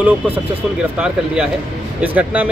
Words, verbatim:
लोग को सक्सेसफुल गिरफ्तार कर लिया है। इस घटना में